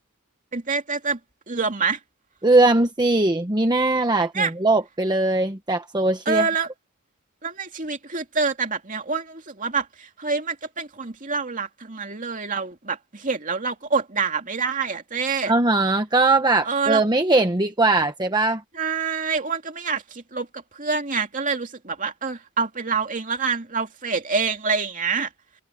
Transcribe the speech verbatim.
เป็นเจ๊เจ๊จะเอือมไหมเอื้อมสิมีหน้าล่ะถึเนี่ยงหลบไปเลยจากโซเชียลเออแล้วแล้วในชีวิตคือเจอแต่แบบเนี้ยอ้วนรู้สึกว่าแบบเฮ้ยมันก็เป็นคนที่เรารักทั้งนั้นเลยเราแบบเห็นแล้วเราก็อดด่าไม่ได้อ่ะเจ๊อ๋อฮะก็แบบเออเออเราไม่เห็นดีกว่าใช่ป่ะใช่อ้วนก็ไม่อยากคิดลบกับเพื่อนเนี่ยก็เลยรู้สึกแบบว่าเออเอาเป็นเราเองแล้วกันเราเฟดเองอะไรอย่างเงี้ย